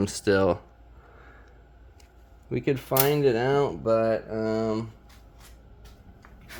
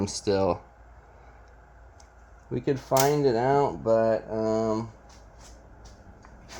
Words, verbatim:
still. We could find it out, but um,